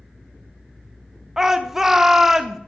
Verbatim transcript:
Advance!